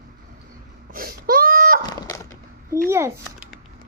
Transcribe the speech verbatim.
Oh! Yes.